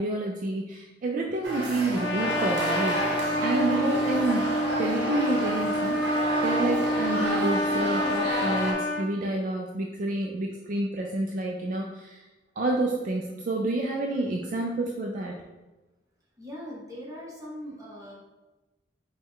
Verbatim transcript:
biology, everything we move forward. And over time, terrible events, terrorist ambush, car fights, heavy dialogues, big screen, big screen presence, like you know, all those things. So, do you have any examples for that? Yeah, there are some. Uh,